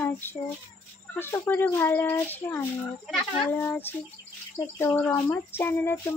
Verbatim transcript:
আছো? আশা করি ভালো আছো, আমিও ভালো আছি। তো তোর আমার চ্যানেলে